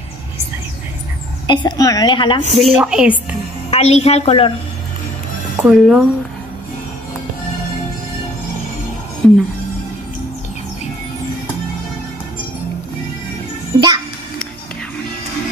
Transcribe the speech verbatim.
Esta, esta, esta. Esa, bueno, aléjala. Yo elijo esta. Elija el color. Color. No. Ya.